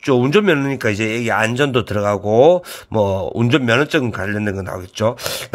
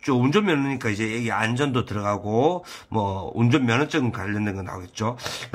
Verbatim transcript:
저 운전면허니까 이제 이게 안전도 들어가고 뭐 운전면허증 관련된 거 나오겠죠.